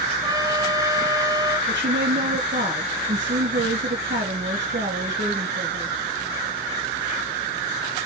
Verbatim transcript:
But she made no reply, and soon hurried to the cabin where Estralla was waiting for her.